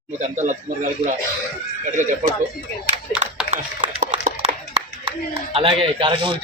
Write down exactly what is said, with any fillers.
మీకు అంతా లక్ష్మణ్ గారు కూడా గట్టిగా చెప్పచ్చు. అలాగే కార్యక్రమం